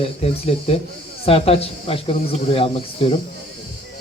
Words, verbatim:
temsil etti. Sertaç Başkanımızı buraya almak istiyorum.